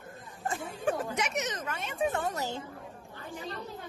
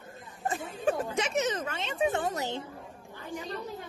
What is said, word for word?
Deku, wrong answers only.